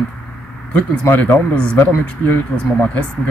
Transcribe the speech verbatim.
Drückt uns mal die Daumen, dass das Wetter mitspielt, dass wir mal testen können.